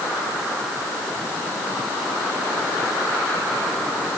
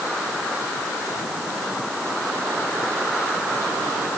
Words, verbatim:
(no speech)